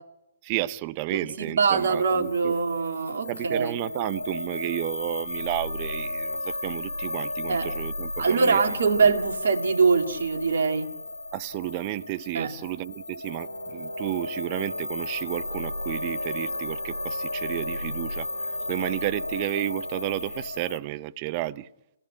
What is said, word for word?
Sì, Non assolutamente, si bada insomma, proprio... comunque Ok. capiterà una tantum che io mi laurei, lo sappiamo tutti quanti quanto Eh, ce- tempo ci ho allora anche un messo. bel buffet di dolci, io direi. Assolutamente sì, Eh. assolutamente sì, ma mm, tu sicuramente conosci qualcuno a cui riferirti, qualche pasticceria di fiducia. Quei manicaretti che avevi portato alla tua festa erano esagerati.